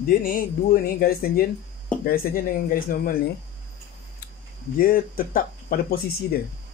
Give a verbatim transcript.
Dia ni, dua ni garis tangent, garis tangent dengan garis normal ni, dia tetap pada posisi dia.